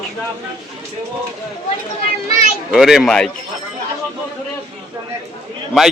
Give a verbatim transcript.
ওরে mic mic